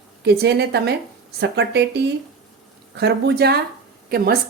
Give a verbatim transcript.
કે જેને તમે સકટેટી, ખરબૂજા કે મસ્ક